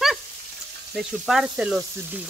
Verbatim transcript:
de chuparse los bigotes.